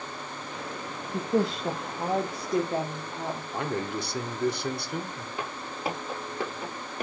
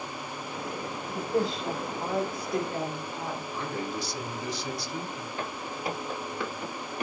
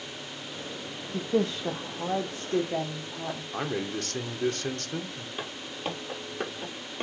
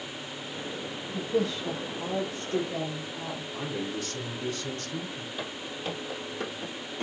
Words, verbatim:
Fish a hard steak out of the pot. I'm ready to sing this instant.